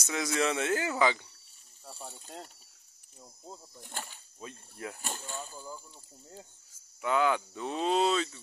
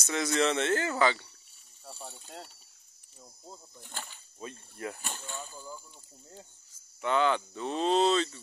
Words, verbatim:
treze anos aí, Vago? Não tá aparecendo? Tem um pouco, rapaz. Olha. Deu água logo no começo. Tá doido.